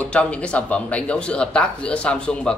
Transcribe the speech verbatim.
Một trong những cái sản phẩm đánh dấu sự hợp tác giữa Samsung và